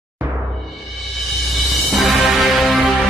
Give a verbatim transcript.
(no speech)